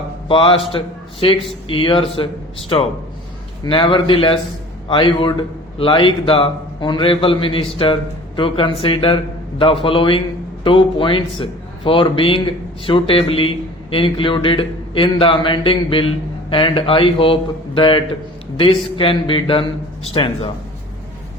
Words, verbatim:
past six years stop. Nevertheless, I would like the Honorable Minister to consider the following two points for being suitably included in the amending bill, and I hope that this can be done. Stanza.